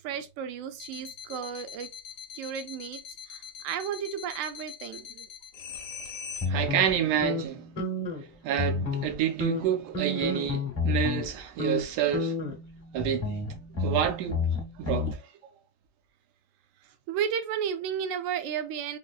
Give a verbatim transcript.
fresh produce, cheese, cur- uh, cured meats. I wanted to buy everything. I can imagine. Uh, did you cook uh, any meals yourself with what you brought? We did one evening in our Airbnb